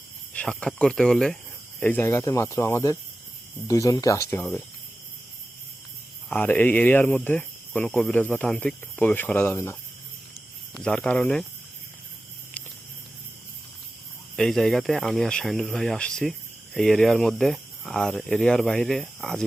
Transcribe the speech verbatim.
সাক্ষাৎ করতে হলে এই জায়গাতে মাত্র আমাদের দুইজনকে আসতে হবে, আর এই এরিয়ার মধ্যে কোনো কবিরাজ বা তান্ত্রিক প্রবেশ করা যাবে না। যার কারণে এই জায়গাতে আমি আর শাহিনুর ভাই আসছি এই এরিয়ার মধ্যে, আর এরিয়ার বাইরে আজ